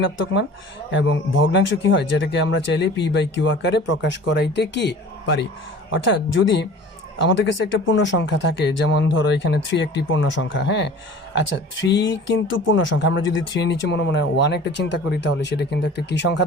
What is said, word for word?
ঋণাত্মক মান এবং ভগ্নাংশ কি হয় যেটাকে আমরা চাইলে পি বাই কিউ আকারে প্রকাশ করাইতে কি পারি। অর্থাৎ যদি আমাদের কাছে একটা পূর্ণ সংখ্যা থাকে, যেমন ধরো এখানে থ্রি একটি পূর্ণ সংখ্যা, হ্যাঁ আচ্ছা থ্রি কিন্তু পূর্ণ সংখ্যা, আমরা যদি থ্রি নিচে মনে মনে ওয়ান একটা চিন্তা করি তাহলে সেটা কিন্তু একটা কি সংখ্যা